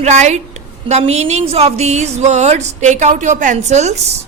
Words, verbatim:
Write the meanings of these words. Take out your pencils.